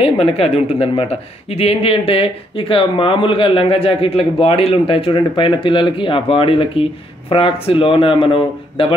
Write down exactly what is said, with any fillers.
మనకి అది ఉంటుందన్నమాట. ఇది ఏంటి అంటే ఇక మామూలుగా లంగా జాకెట్లకి బాడీలు ఉంటాయి చూడండి పైన పిల్లలకి, ఆ బాడీలకి ఫ్రాక్స్ లోన మనం డబల్